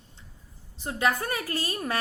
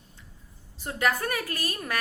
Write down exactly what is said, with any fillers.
So definitely